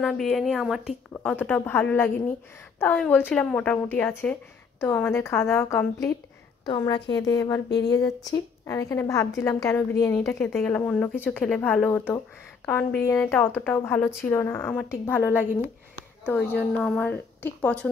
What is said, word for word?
না বিরিয়ানি আমার ঠিক অতটা ভালো লাগেনি, তাও আমি বলছিলাম মোটামুটি আছে। তো আমাদের খাওয়া দাওয়া কমপ্লিট, তো আমরা খেয়ে দিয়ে এবার বেরিয়ে যাচ্ছি। আর এখানে ভাবছিলাম কেন বিরিয়ানিটা খেতে গেলাম, অন্য কিছু খেলে ভালো হতো, কারণ বিরিয়ানিটা অতটাও ভালো ছিল না, আমার ঠিক ভালো লাগেনি। তো ওই জন্য আমার ঠিক পছন্দ